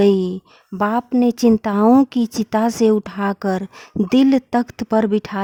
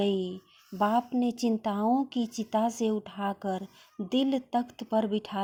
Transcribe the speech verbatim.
गई। बाप ने चिंताओं की चिता से उठाकर दिल तख्त पर बिठा